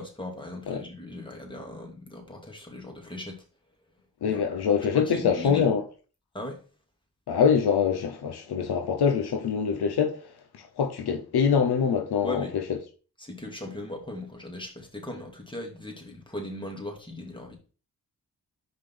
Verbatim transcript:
sport, par exemple, Ouais. j'ai vu j'avais regardé un, un reportage sur les joueurs de fléchettes. Les gars, le genre de Je crois fléchette, c'est que ça a qu'ils changé, hein. Ah ouais? Ah oui, genre, euh, j'ai- enfin, je suis tombé sur un reportage de champion du monde de fléchettes. Je crois que tu gagnes énormément maintenant Ouais, en mais fléchettes. c'est que le championnat. Moi, après, bon, quand j'en ai, je sais pas c'était quand, mais en tout cas, il disait qu'il y avait une poignée de main de joueurs qui gagnaient leur vie.